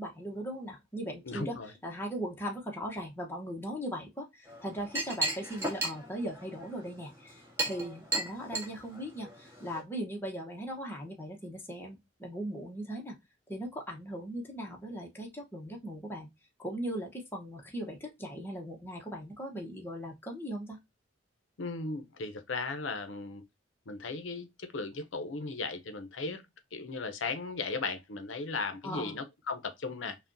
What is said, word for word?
bạn luôn đó, đúng hông nào? Như bạn kêu Đúng đó rồi. là hai cái quần thâm rất là rõ ràng và mọi người nói như vậy quá, thành ra khiến cho bạn phải suy nghĩ là, ờ, tới giờ thay đổi rồi đây nè. Thì mình nói ở đây nha, không biết nha, là ví dụ như bây giờ bạn thấy nó có hại như vậy đó thì nó sẽ bạn ngủ muộn như thế nè, thì nó có ảnh hưởng như thế nào đến lại cái chất lượng giấc ngủ của bạn? Cũng như là cái phần mà khi mà bạn thức dậy hay là một ngày của bạn nó có bị, gọi là, cấn gì hông ta? Ừm, thì thật ra á là, ừm, mình thấy cái chất lượng giấc ngủ như vậy thì mình thấy á, kiểu như là, sáng dậy á bạn, thì mình thấy làm cái gì Ờ. nó cũng không tập trung nè.